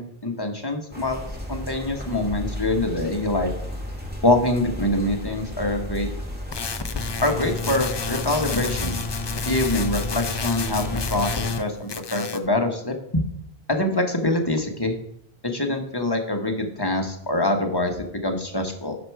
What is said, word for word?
intentions, small spontaneous moments during the day, like walking between the meetings, are great are great for recalibration. Evening reflection help me process stress and prepare for better sleep. I think flexibility is a key. It shouldn't feel like a rigid task or otherwise it becomes stressful.